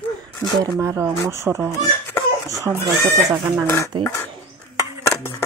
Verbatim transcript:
berma rok moso rok som rok joto jaga nang matui.